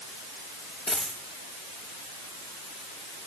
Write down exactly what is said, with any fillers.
(no speech)